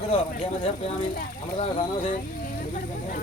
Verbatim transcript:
Pero, ya me dejan pegarme, a